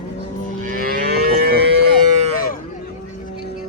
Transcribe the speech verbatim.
(no speech)